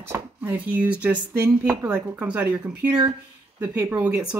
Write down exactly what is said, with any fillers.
And if you use just thin paper, like what comes out of your computer, the paper will get so